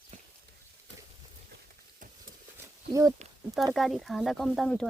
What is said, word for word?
यो तरकारी खाँदा कम्ता मिठो